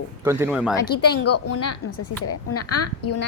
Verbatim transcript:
Continúe, madre. Aquí tengo una, no sé si se ve, una A y una